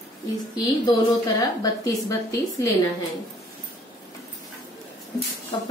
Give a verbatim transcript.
इसकी दोनों तरफ बत्तीस बत्तीस लेना है।